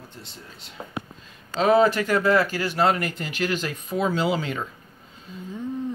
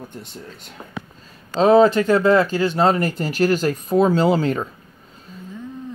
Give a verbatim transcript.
what this is. Oh, I take that back. It is not an eighth inch. It is a four millimeter.